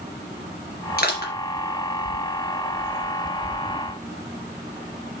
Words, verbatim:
(no speech)